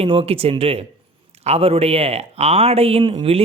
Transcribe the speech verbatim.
நோக்கி சென்று அவருடைய ஆடையின் விளி